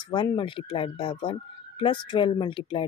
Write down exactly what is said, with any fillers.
one multiplied by one plus twelve multiplied